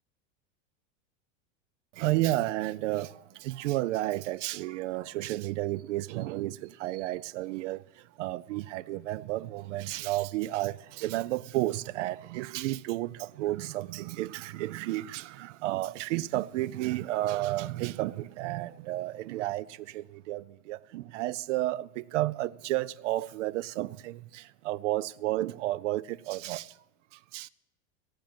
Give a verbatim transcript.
Uh, yeah, and uh, you are right. Actually, uh, social media replaced memories with highlights earlier. Uh, we had remember moments. Now we are remember post, and if we don't upload something, it it feels uh, it feels completely uh, incomplete. And uh, it like social media media has uh, become a judge of whether something uh, was worth or worth it or not.